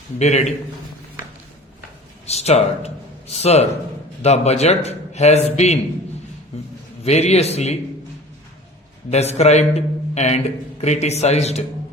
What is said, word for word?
Be ready. Start. Sir, the budget has been variously described and criticized.